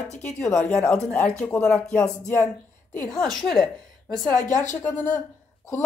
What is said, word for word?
ediyorlar. Yani adını erkek olarak yaz diyen değil. Ha şöyle mesela gerçek adını